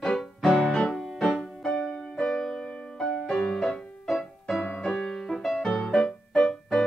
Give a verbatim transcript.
(no speech)